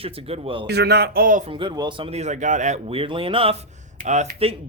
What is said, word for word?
shirts at Goodwill. These are not all from Goodwill. Some of these I got at, weirdly enough, uh, Think